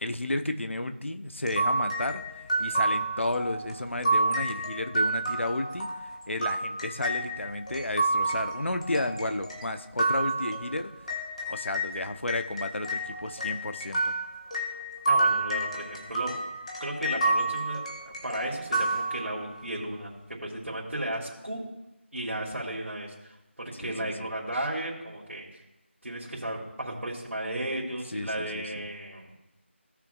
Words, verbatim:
El healer que tiene ulti se deja matar y salen todos los, esos manes de una, y el healer de una tira ulti. Eh, la gente sale literalmente a destrozar. Una ulti de Warlock más otra ulti de healer, o sea, los deja fuera de combate al otro equipo cien por ciento. Ah, bueno, claro, por ejemplo, creo que la mejor opción para eso sería como que la ulti de Luna, que pues literalmente le das Q y ya sale de una vez. Porque sí, la sí, de Cloak sí. Dagger, como que tienes que saber pasar por encima de ellos, sí, y la sí, de... Sí, sí.